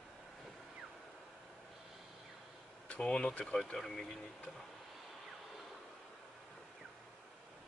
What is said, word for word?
遠野って書いてある右に行ったら。